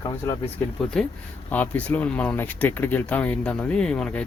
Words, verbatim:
council ఆఫీస్కి వెళ్ళిపోతే ఆఫీస్లో మనం నెక్స్ట్ ఎక్కడికి వెళ్తాం ఏంటన్నది మనకైతే